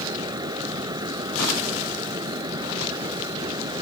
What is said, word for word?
(no speech)